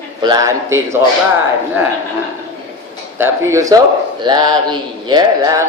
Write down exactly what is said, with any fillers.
pelantin sobat. Nah, tapi Yusuf lari, ya, lari.